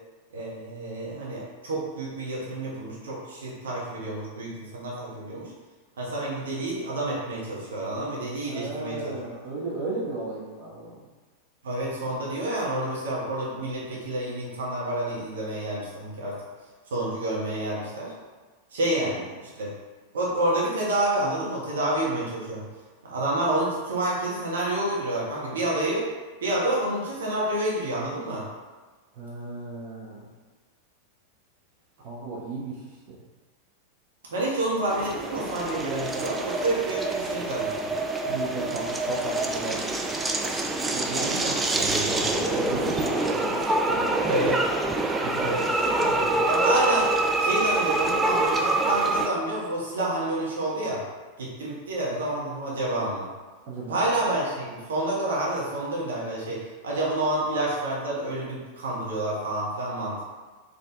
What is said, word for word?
Eee, hani, çok büyük bir yatırım yapılmış, çok kişi takip ediyormuş, büyük insanlar takip ediyormuş. Hani, sanki deliği adam etmeye çalışıyorlar, anladın mı? Deliği iyileştirmeye çalışıyor. He, öyle öyle bir olay mı var orada? Evet, sonunda diyor ya, orada mesela orada milletvekilleri gibi insanlar var, hani izlemeye gelmişler ki artık sonucu görmeye gelmişler. Şey yani işte o, orada bir tedavi, anladın mı? Tedavi yapmaya çalışıyor. Adamlar onun için tüm herkes senaryo uyduruyorlar. Kanka bir adayı bir ada onun için senaryoya gidiyor, anladın mı? He. Kanka o iyi bir iş işte. Ben hiç onu tahmin ettim o sahneyi ya. Çok bir şey kadar. Gitti bitti ya, tamam acaba mı? Hala ben şey, sonuna kadar hala sonunda bir tane şey. Acaba o an ilaç verdiler, öyle bir kandırıyorlar falan filan mantık.